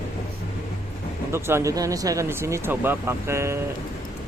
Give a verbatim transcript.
Untuk selanjutnya ini saya akan di sini coba pakai